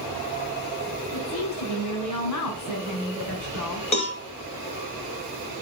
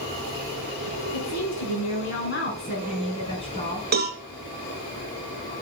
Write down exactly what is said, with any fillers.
It seems to be nearly all mouth, said Henny the Dutch doll.